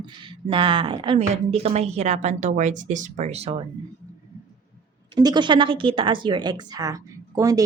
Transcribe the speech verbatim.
na alam mo yun, hindi ka mahihirapan towards this person. Hindi ko siya nakikita as your ex ha. Kung hindi